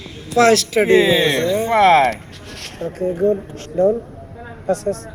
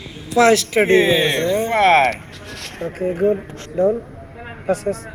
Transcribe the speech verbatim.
Five study. Yeah, five. Okay, good. Down. Passes.